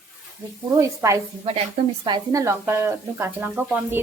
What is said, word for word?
পুরো spicy, but একদম spicy না, লঙ্কা কাঁচা লঙ্কাও কম দিয়ে